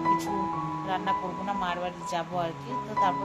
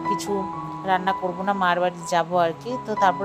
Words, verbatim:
কিছু রান্না করবো না, মার বাড়ি যাবো আর কি। তো তারপর